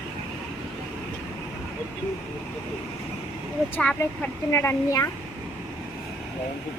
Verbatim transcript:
Chocolate పడుతున్నాడు అన్నయ్య.